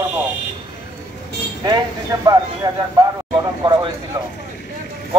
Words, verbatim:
তেইশ ডিসেম্বর দুই হাজার বারো গঠন করা হয়েছিল।